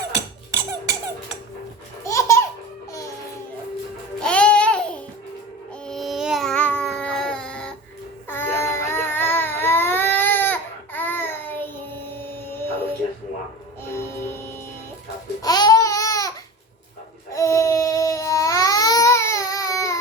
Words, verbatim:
Harusnya semua tapi